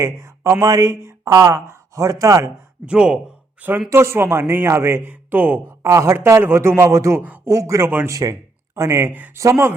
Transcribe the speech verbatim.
અમારી આ હડતાલ જો સંતોષવામાં નહીં આવે તો આ હડતાલ વધુમાં વધુ ઉગ્ર બનશે અને સમગ્ર